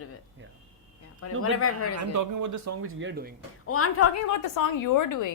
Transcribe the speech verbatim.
of it. Yeah. Yeah. But no, whatever but I've heard. I'm talking good. about the song which we are doing. Oh, I'm talking about the song you're doing.